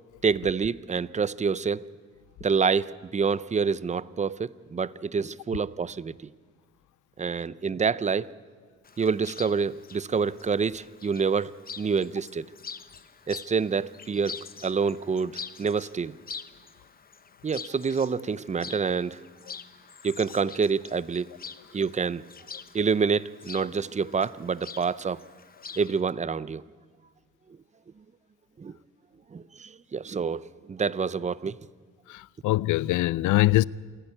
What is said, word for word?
Take the leap and trust yourself. The life beyond fear is not perfect, but it is full of possibility. And in that life, you will discover discover courage you never knew existed, a strength that fear alone could never steal. Yeah, so these all the things matter, and you can conquer it. I believe you can illuminate not just your path, but the paths of everyone around you. Yeah, so that was about me. Okay, okay. Now I just